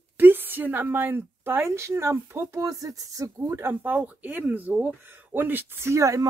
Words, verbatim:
bisschen an meinen Beinchen, am Popo sitzt so gut, am Bauch ebenso. Und ich ziehe ja immer